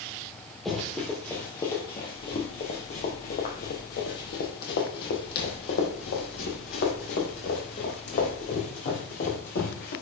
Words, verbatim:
(no speech)